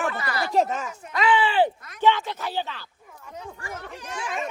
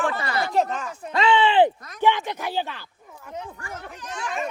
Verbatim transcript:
क्या खाइएगा?